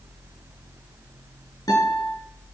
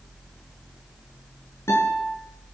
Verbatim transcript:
(no speech)